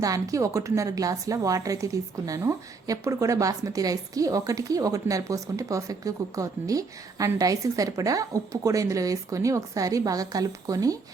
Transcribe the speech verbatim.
దానికి ఒకటిన్నర గ్లాసుల వాటర్ అయితే తీసుకున్నాను. ఎప్పుడు కూడా బాస్మతి రైస్కి ఒకటికి ఒకటిన్నర పోసుకుంటే పర్ఫెక్ట్గా కుక్ అవుతుంది. అండ్ రైస్కి సరిపడా ఉప్పు కూడా ఇందులో వేసుకొని ఒకసారి బాగా కలుపుకొని